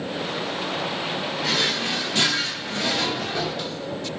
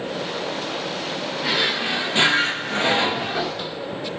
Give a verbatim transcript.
(no speech)